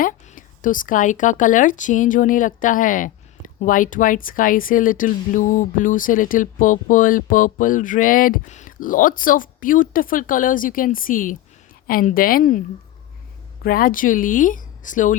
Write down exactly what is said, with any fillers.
तो स्काई का colour change होने लगता है। वाइट वाइट स्काई से लिटिल ब्लू, ब्लू से little purple, purple red, lots of beautiful colors you can see. And then gradually, slowly